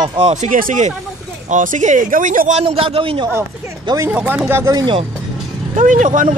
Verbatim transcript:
Oh, sige, sige. Oh, sige, gawin nyo kung anong gagawin nyo. Oh, gawin nyo kung anong gagawin nyo. Gawin nyo kung anong